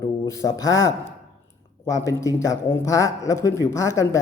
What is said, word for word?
ดูสภาพความเป็นจริงจากองค์พระและพื้นผิวผ้ากันแบบ